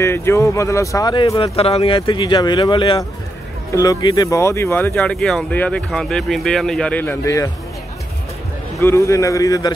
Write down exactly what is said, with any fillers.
जो मतलब सारे मतलब तरह दी इत्थे चीज़ां अवेलेबल आ, लोकी ते बहुत ही वध चढ़ के आउंदे आ ते खांदे पींदे आ, नज़ारे लैंदे आ। गुरु दे नगरी दे दर्शन